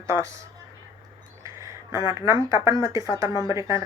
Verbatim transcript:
Nomor enam, kapan motivator memberikan